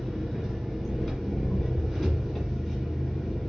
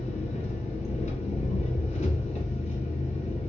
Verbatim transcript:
(no speech)